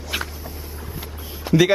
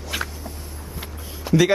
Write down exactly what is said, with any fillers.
Hindi ka